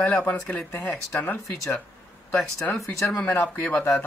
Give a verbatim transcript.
पहले अपन इसके लेते हैं एक्सटर्नल फीचर। तो एक्सटर्नल फीचर में मैंने आपको ये बताया था